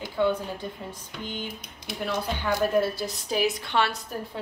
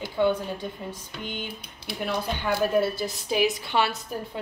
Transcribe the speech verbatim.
it goes in a different speed. You can also have it that it just stays constant for